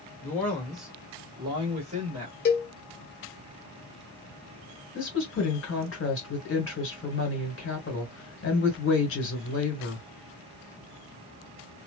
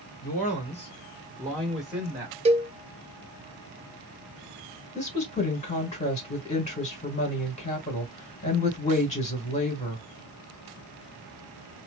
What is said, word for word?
New Orleans, lying within that. This was put in contrast with interest for money and capital, and with wages of labor.